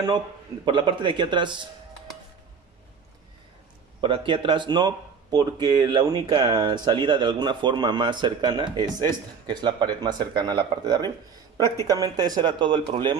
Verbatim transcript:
No, por la parte de aquí atrás, por aquí atrás no, porque la única salida de alguna forma más cercana es esta, que es la pared más cercana a la parte de arriba. Prácticamente ese era todo el problema.